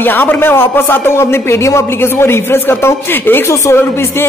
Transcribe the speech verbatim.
यहाँ पर मैं वापस आता हूँ अपने पेटीएम एप्लीकेशन को रिफ्रेश करता हूँ, एक सौ सोलह रुपीज थे,